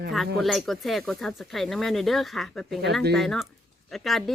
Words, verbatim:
ฝากกดไลค์กดแชร์กดซับสไครต์น้ำแมวหน่อยเด้อค่ะไปเป็นกำลังใจเนาะอากาศดี